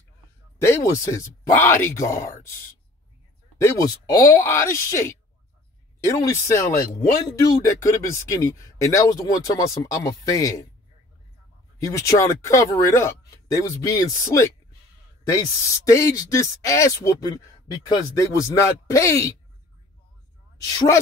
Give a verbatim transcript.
They was his bodyguards. They was all out of shape. It only sounded like one dude that could have been skinny, and that was the one talking about some, I'm a fan. He was trying to cover it up. They was being slick. They staged this ass whooping because they was not paid. Trust